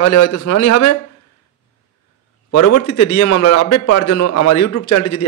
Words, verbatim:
তাহলে হয়তো শুনানি হবে। পরবর্তীতে ডিএ মামলার আপডেট পাওয়ার জন্য আমার ইউটিউব চ্যানেলটি যদি